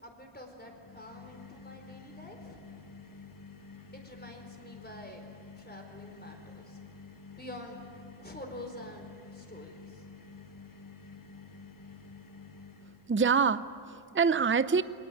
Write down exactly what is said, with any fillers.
a bit of that calm into my daily life. It reminds me why traveling matters beyond photos and stories. Yeah, and I think